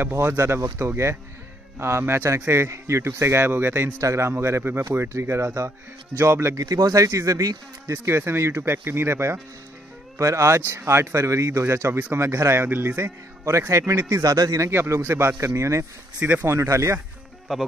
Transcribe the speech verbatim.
बहुत ज़्यादा वक्त हो गया है। आ, मैं अचानक से यूट्यूब से गायब हो गया था। इंस्टाग्राम वगैरह पे मैं पोएट्री कर रहा था, जॉब लग गई थी, बहुत सारी चीज़ें थी जिसकी वजह से मैं यूट्यूब पे एक्टिव नहीं रह पाया। पर आज आठ फरवरी दो हज़ार चौबीस को मैं घर आया हूँ दिल्ली से, और एक्साइटमेंट इतनी ज़्यादा थी ना कि आप लोगों से बात करनी है। मैंने सीधे फ़ोन उठा लिया, पापा